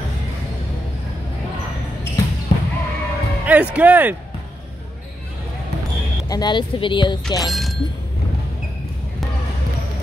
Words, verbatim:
It's good. And that is to video this game.